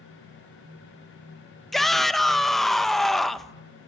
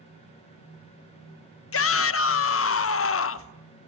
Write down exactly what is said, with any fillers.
Get off!